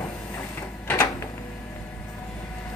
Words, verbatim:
(no speech)